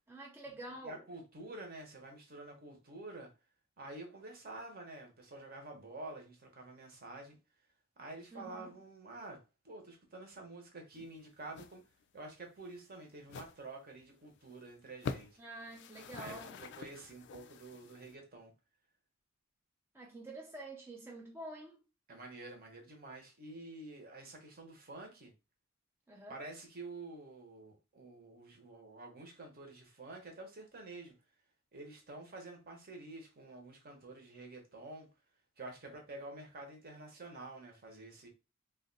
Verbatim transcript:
Ah, que legal. E a cultura, né? Você vai misturando a cultura. Aí eu conversava, né? O pessoal jogava bola, a gente trocava mensagem. Aí eles Uhum. falavam, ah, pô, tô escutando essa música aqui, me indicavam. com- Eu acho que é por isso também, teve uma troca ali de cultura entre a gente. Ah, que Aí legal. eu conheci um pouco do, do reggaeton. Ah, que interessante. Isso é muito bom, hein? É maneiro, maneiro demais. E essa questão do funk, Aham. parece que o, o- os- o- alguns cantores de funk, até o sertanejo, eles estão fazendo parcerias com alguns cantores de reggaeton, que eu acho que é para pegar o mercado internacional, né? Fazer esse.